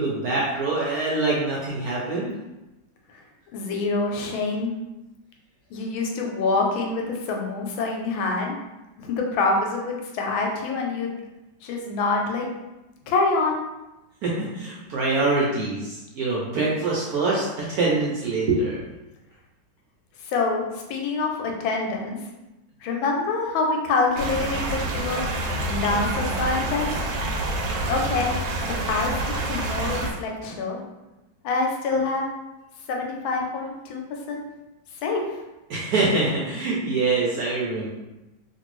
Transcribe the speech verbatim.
to back row and like nothing happened. Zero shame. You used to walk in with a samosa in hand. The professor would stare at you and you'd just nod like, carry on. Priorities. You know, breakfast first, attendance later. So, speaking of attendance, remember how we calculated that you were nonsense scientist? Okay, the past fifteen minutes lecture, I still have seventy-five point two percent safe. Yes, I remember.